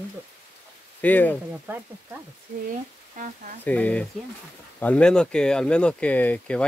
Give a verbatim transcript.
Sí. Pero aparte es caro. Sí. Ajá. Sí. Al menos que, al menos que, que vaya.